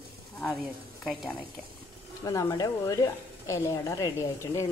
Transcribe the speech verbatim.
ആവി കയറ്റാൻ വയ്ക്കാം. അപ്പോൾ നമ്മുടെ ഒരു ഇലയട റെഡി ആയിട്ടുണ്ട്.